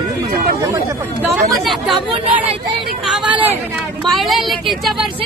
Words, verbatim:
దమ్మున్నోడైతే ఇక్కడికి రావాలి. మహిళల్ని కించపరిచి